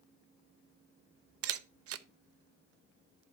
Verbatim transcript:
(no speech)